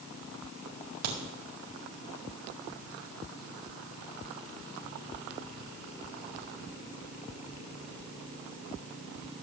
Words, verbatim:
(no speech)